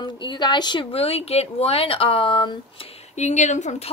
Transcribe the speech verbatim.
You guys should really get one. Um, you can get them from Target.